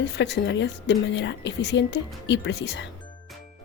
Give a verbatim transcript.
fraccionarias de manera eficiente y precisa.